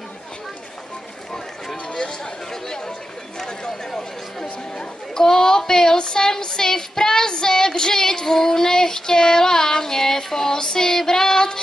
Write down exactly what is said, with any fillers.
Koupil jsem si v Praze břitvu, nechtěla mě fosy brát.